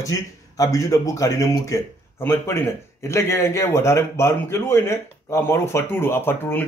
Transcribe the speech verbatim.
પછી આ બીજું ડબ્બું કાઢીને મૂકે, સમજ પડી ને? એટલે કે કે વધારે બહાર મૂકેલું હોય ને તો આ મારું ફટુડું, આ ફટુડું